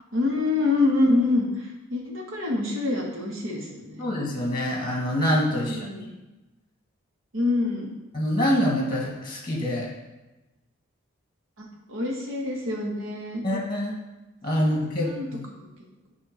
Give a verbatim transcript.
うんうんうんうん。焼き鳥カレーも種類あって美味しいですよね。そうですよね。あの、ナンと一緒に。うん。あの、ナンがまた好きで、あ、美味しいですよね。ね、あの、結ナンとかも結構。